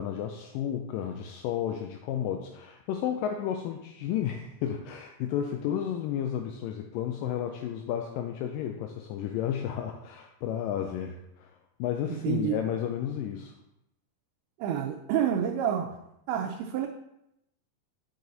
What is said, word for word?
de açúcar, de soja, de commodities. Eu sou um cara que gosta muito de dinheiro, então assim, todas as minhas ambições e planos são relativos basicamente a dinheiro, com exceção de viajar para a Ásia. Mas assim, Entendi. É mais ou menos isso. Ah, legal. Ah, acho que foi